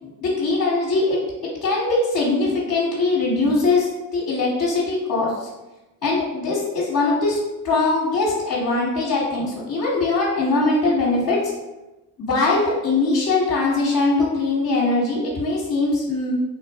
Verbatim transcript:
The clean energy, it, it can be significantly reduces the electricity costs, and this is one of the strongest advantage, I think so. Even beyond environmental benefits, while the initial transition to clean the energy, it may seem